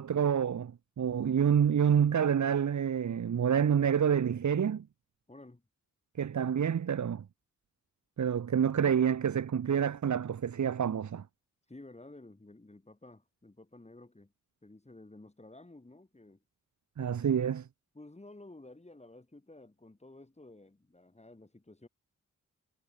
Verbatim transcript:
otro uh, y, un, y un cardenal eh, moreno negro de Nigeria, Órale. que también, pero, pero que no creían que se cumpliera con la profecía famosa. Sí, ¿verdad? Del, del, del Papa, del Papa Negro que se dice desde Nostradamus, ¿no? Que, Así es. Pues no lo dudaría, la verdad es que ahorita con todo esto de la, la situación